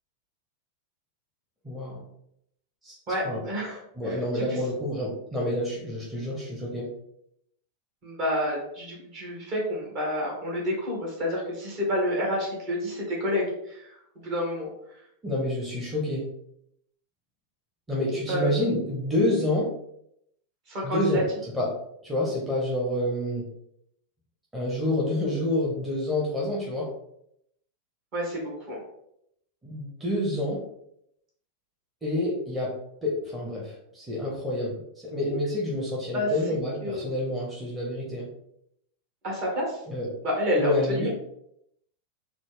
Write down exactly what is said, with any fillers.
C'est Ouais. pas ouais, non, mais là, Du pour le coup, vraiment non, mais là, je je je te jure, je suis choqué. Bah, du du fait qu'on bah, on le découvre, c'est-à-dire que si c'est pas le R H qui te le dit, c'est tes collègues, au bout d'un moment. Non, mais je suis choqué. Non, mais tu Heu, t'imagines deux ans, sans deux ans, candidature. c'est pas tu vois, c'est pas genre, hem, un jour, deux jours, deux ans, trois ans, tu vois? Ouais, c'est beaucoup, hein. deux ans et il y a pe enfin bref, c'est incroyable. C'est mais mais tu sais que je me sentirais Bah, tellement c'est mal que personnellement, hein, je te dis la vérité, hein. à sa place? Heu, Bah, elle, elle l'a ouais, obtenu. mais